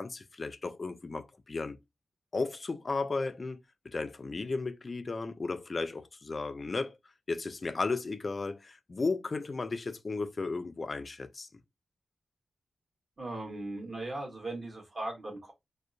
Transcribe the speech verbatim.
Ganze vielleicht doch irgendwie mal probieren aufzuarbeiten mit deinen Familienmitgliedern oder vielleicht auch zu sagen: „Ne, jetzt ist mir alles egal.“ Wo könnte man dich jetzt ungefähr irgendwo einschätzen? Ähm, na ja, also wenn diese Fragen dann ko